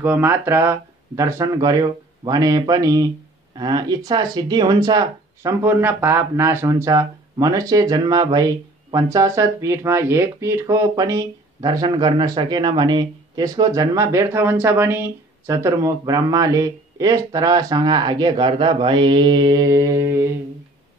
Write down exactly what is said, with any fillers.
को मात्र दर्शन गर्यो भने पनि इच्छा सिद्धि हुन्छ, सम्पूर्ण पाप नाश हुन्छ। मनुष्य जन्म भई पञ्चाशत पीठमा एक पीठको पनि दर्शन गर्न सकेन भने त्यसको जन्म व्यर्थ हुन्छ भनी चतुर्मुख ब्रह्माले यस तरहसँग आज्ञा गर्दा भए।